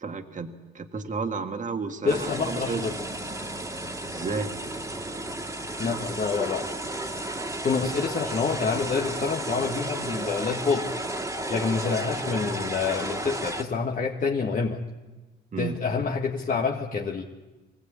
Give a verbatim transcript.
ت كان كان تسلا هو اللي عملها تسلا وساعتها بقى Mercedes. إزاي؟ لأ ده لا، لأ. في Mercedes عشان هو كان عامل زي السمك وعمل بيها في الlight bulb لكن ما سرقهاش من من تسلا، تسلا عمل حاجات تانية مهمة. ت إمم. أهم حاجة تسلا عملها كانت ال